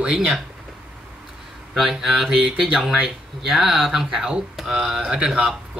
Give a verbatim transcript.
lưu ý nha. Rồi à, thì cái dòng này giá tham khảo à, ở trên hộp